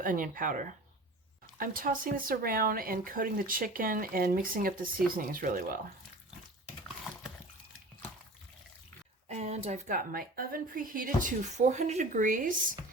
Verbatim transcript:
onion powder. I'm tossing this around and coating the chicken and mixing up the seasonings really well. And I've got my oven preheated to four hundred degrees,